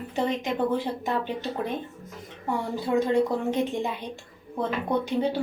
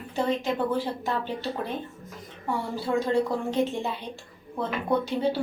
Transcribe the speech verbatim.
तर इथे बघू शकता आपले तुकडे थोडे थोडे करून घेतलेले आहेत. वरून कोथिंबीर